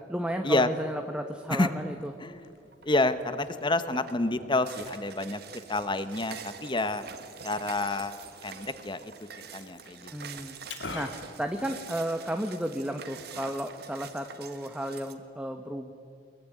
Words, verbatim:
Lumayan kalau Iya. misalnya delapan ratus halaman itu. Iya, karena itu sebenarnya sangat mendetail sih, ada banyak cerita lainnya, tapi ya secara pendek ya itu ceritanya, kayak gitu. Mmm. Nah, tadi kan, eee, kamu juga bilang tuh kalau salah satu hal yang, eee, berub